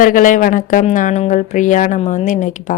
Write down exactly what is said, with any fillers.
நண்பர்களே வணக்கம், நான் உங்கள் பிரியா. நம்ம வந்து இன்னைக்கு